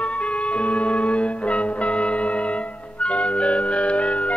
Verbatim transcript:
(no speech)